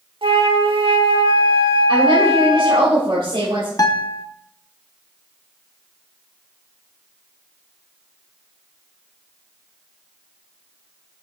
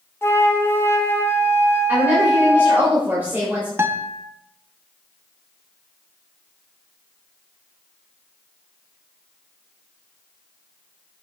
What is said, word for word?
I remember hearing Mister Oglethorpe say once...